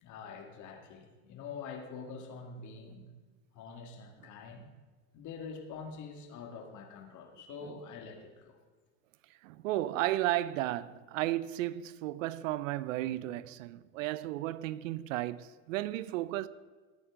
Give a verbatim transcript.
Yeah, exactly. You know, I focus on being honest and kind. The response is out of my control, so I let it go. Oh, I like that. I it shifts focus from my worry to action. Whereas overthinking thrives when we focus